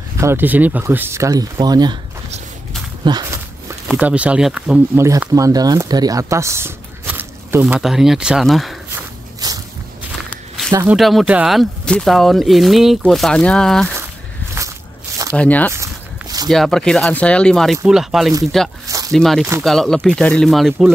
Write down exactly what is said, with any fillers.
Kalau di sini bagus sekali pohonnya. Nah, kita bisa lihat melihat pemandangan dari atas. Tuh mataharinya di sana. Nah, mudah-mudahan di tahun ini kuotanya banyak. Ya perkiraan saya lima ribu lah paling tidak, lima ribu. Kalau lebih dari lima ribu